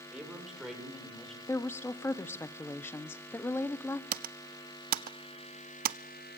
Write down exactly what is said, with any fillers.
Abrams Trading English. There were still further speculations that related left.